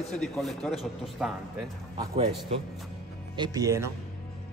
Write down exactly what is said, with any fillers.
Il pezzo di collettore sottostante a questo è pieno.